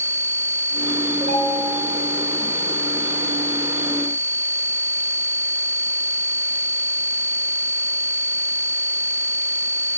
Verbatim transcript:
(no speech)